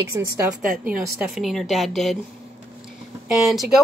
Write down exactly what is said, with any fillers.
and stuff that, you know, Stephanie and her dad did. And to go